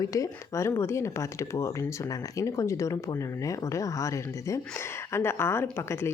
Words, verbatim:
போயிட்டு வரும்போது என்னை பார்த்துட்டு போ அப்படின்னு சொன்னாங்க. இன்னும் கொஞ்சம் தூரம் போனோடனே ஒரு ஆறு இருந்தது. அந்த ஆறு பக்கத்தில்